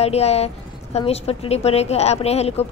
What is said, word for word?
Idea है। हम इस पटड़ी पर एक अपने हेलीकॉप्टर